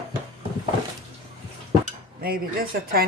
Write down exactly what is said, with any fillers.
Maybe just a tiny